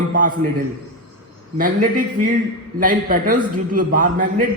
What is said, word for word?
pass needle. Magnetic field line patterns due to a bar magnet.